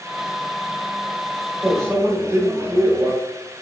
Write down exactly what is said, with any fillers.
Oh, someone didn't do it. What?